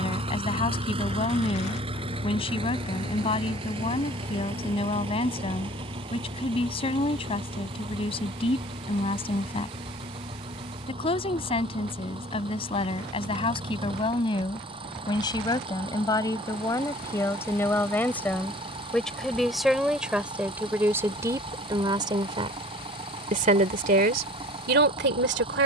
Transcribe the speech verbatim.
as the housekeeper well knew, when she wrote them, embodied the one appeal to Noel Vanstone which could be certainly trusted to produce a deep and lasting effect. The closing sentences of this letter, as the housekeeper well knew, when she wrote them, embodied the one appeal to Noel Vanstone which could be certainly trusted to produce a deep and lasting effect. Descended the stairs. You don't think Mister Clark